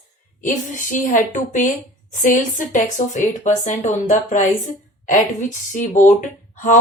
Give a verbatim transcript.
if she had to pay sales tax of eight percent on the price at which she bought, how